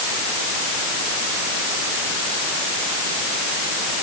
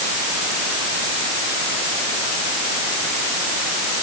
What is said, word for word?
(no speech)